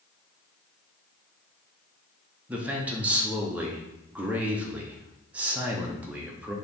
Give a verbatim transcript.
The phantom slowly, gravely, silently approached.